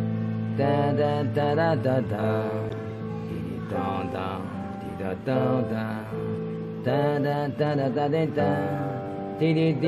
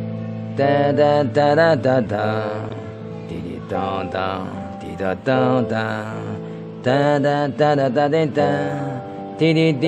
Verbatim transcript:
Da da da da da da. Dee da da. Dee da da da. Da da da da da da. Dee dee.